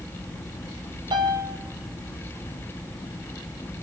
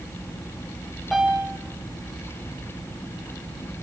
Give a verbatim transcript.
(no speech)